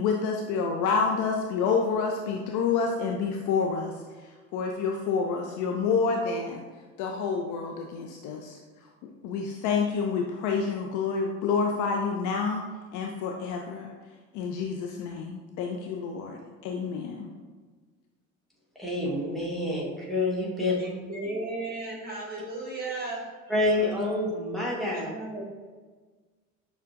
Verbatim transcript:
with us, be around us, be over us, be through us, and be for us. For if you're for us, you're more than the whole world against us. We thank you and we praise you and glory, glorify you now and forever. In Jesus' name, thank you, Lord. Amen. Amen. Girl, you better. Amen. Hallelujah. Pray, oh my God.